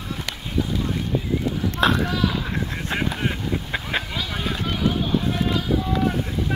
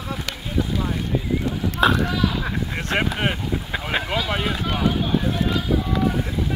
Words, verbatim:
Rezept nicht. Aber den Korb war jedes Mal.